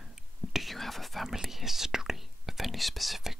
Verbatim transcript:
Do you have a family history of any specific